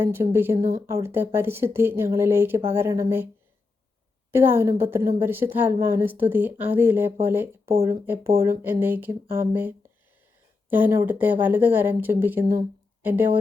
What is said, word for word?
ഞാൻ ചുംബിക്കുന്നു. അവിടുത്തെ പരിശുദ്ധി ഞങ്ങളിലേക്ക് പകരണമേ. പിതാവിനും പുത്രനും പരിശുദ്ധാത്മാവിനും സ്തുതി, ആദിയിലെ പോലെ എപ്പോഴും എപ്പോഴും എന്നേക്കും. ആമേൻ. ഞാൻ അവിടുത്തെ വലതുകരം ചുംബിക്കുന്നു. എൻ്റെ